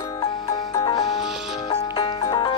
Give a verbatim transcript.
(no speech)